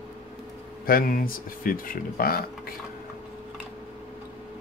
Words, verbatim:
Pens feed through the back.